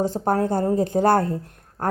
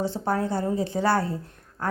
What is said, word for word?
थोडंसं पाणी घालून घेतलेलं आहे.